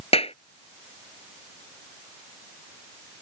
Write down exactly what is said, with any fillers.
(no speech)